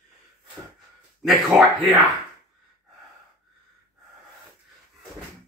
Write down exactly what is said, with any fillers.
Nick Hart here.